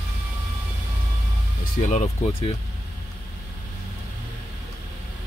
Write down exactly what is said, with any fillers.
I see a lot of quotes here.